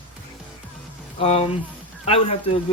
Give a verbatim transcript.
Um, I would have to agree.